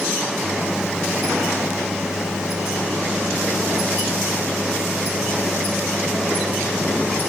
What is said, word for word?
(no speech)